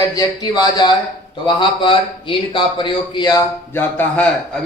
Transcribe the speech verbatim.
Adjective आ जाए तो वहां पर इन का प्रयोग किया जाता है।